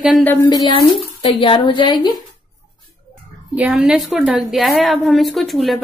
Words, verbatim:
Chicken दम बिरयानी तैयार हो जाएगी। ये हमने इसको ढक दिया है। अब हम इसको चूल्हे पर